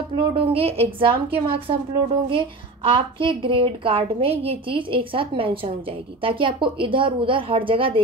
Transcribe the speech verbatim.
upload होंगे, exam के marks upload होंगे, आपके ग्रेड कार्ड में ये चीज़ एक साथ मेंशन हो जाएगी, ताकि आपको इधर उधर हर जगह